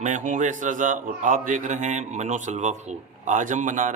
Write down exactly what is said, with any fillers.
मैं हूं वैस रज़ा और आप देख रहे हैं मनो सलवा फूड। आज हम बना रहे